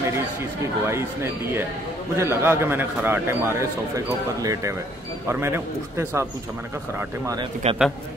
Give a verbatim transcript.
मेरी इस चीज़ की गवाही इसने दी है। मुझे लगा कि मैंने खराटे मारे सोफे के ऊपर लेटे हुए, और मैंने उठते साथ पूछा, मैंने कहा खराटे मारे? तो कहता है